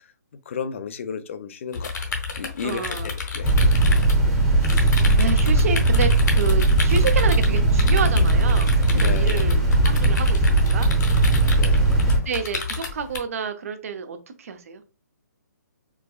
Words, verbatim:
뭐 그런 방식으로 좀 쉬는 것 같아요. 이 일을 할 때. 아. 네. 그냥 휴식 근데 그 휴식이라는 게 되게 중요하잖아요. 특히 네. 일을 한 일을 하고 있으니까. 네. 근데 이제 부족하거나 그럴 때는 어떻게 하세요?